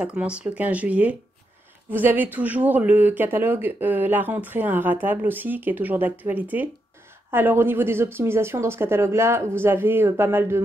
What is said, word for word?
Ça commence le quinze juillet. Vous avez toujours le catalogue euh, La rentrée inratable aussi, qui est toujours d'actualité. Alors au niveau des optimisations dans ce catalogue-là, vous avez euh, pas mal de